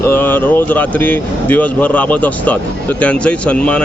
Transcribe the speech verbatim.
रोज रात्री दिवसभर राबत असतात तर त्यांचाही सन्मान